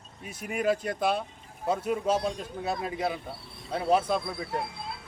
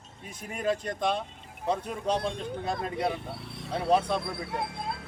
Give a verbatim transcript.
ఈ సినీ రచయిత పరచూరు గోపాలకృష్ణ గారిని అడిగారంట, ఆయన వాట్సాప్లో పెట్టారు.